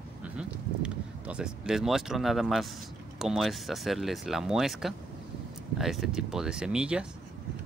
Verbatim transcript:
Uh-huh. Entonces, les muestro nada más cómo es hacerles la muesca a este tipo de semillas.